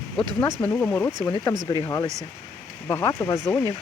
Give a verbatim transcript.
От в нас в минулому році вони там зберігалися. Багато вазонів